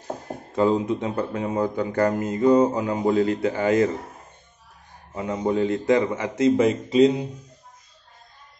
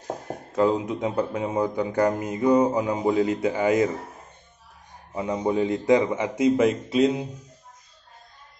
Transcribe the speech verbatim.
Kalau untuk tempat penyemprotan kami go enam boleh liter air. enam boleh liter berarti by clean